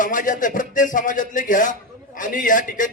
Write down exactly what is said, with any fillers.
समाजात प्रत्येक समाजातले घ्या आणि या ठिकाणी